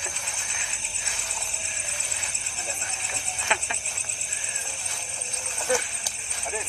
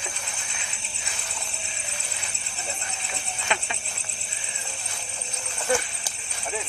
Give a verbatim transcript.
Adik, adik.